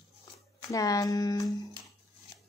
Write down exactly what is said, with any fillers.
dan